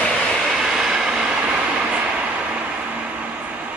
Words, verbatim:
(no speech)